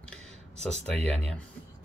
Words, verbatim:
состояние